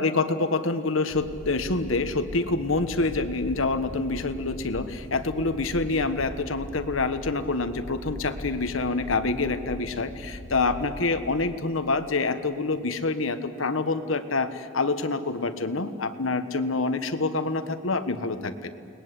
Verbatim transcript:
এই কথোপকথনগুলো শুনতে সত্যিই খুব মন ছুঁয়ে যাওয়ার মতন বিষয়গুলো ছিল। এতগুলো বিষয় নিয়ে আমরা এত চমৎকার করে আলোচনা করলাম যে প্রথম চাকরির বিষয় অনেক আবেগের একটা বিষয়। তা আপনাকে অনেক ধন্যবাদ যে এতগুলো বিষয় নিয়ে এত প্রাণবন্ত একটা আলোচনা করবার জন্য। আপনার জন্য অনেক শুভকামনা থাকলো। আপনি ভালো থাকবেন।